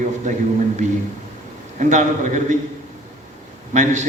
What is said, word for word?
of the human being. എന്താണ് പ്രകൃതി? മനുഷ്യ